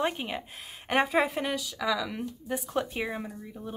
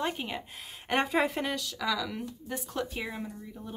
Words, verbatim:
liking it. And after I finish um, this clip here, I'm going to read a little